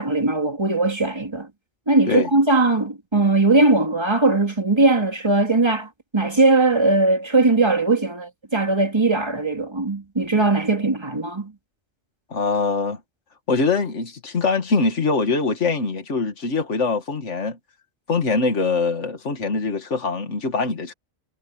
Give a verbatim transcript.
里面，我估计我选一个。那你说像嗯油电混合啊，或者是纯电的车，现在哪些呃车型比较流行的，价格再低一点的这种，你知道哪些品牌吗？呃，我觉得你听刚才听你的需求，我觉得我建议你就是直接回到丰田，丰田那个丰田的这个车行，你就把你的车